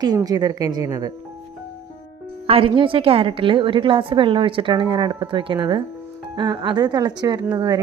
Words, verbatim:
Steam ചെയ്തെടുക്കുകയും ചെയ്യുന്നത്. അരിഞ്ഞു വെച്ച ക്യാരറ്റിൽ ഒരു ഗ്ലാസ് വെള്ളം ഒഴിച്ചിട്ടാണ് ഞാൻ അടുപ്പത്ത് വയ്ക്കുന്നത്. അത് തിളച്ച് വരുന്നത് വരെ